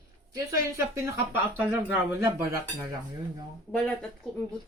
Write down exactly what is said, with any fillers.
Kasi yun sa pinakapaa talaga, wala, balat na lang yun, no? Balat at kumbuto.